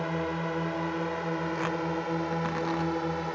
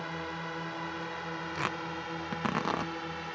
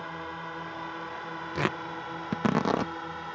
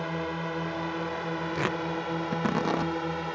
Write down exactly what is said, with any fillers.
(no speech)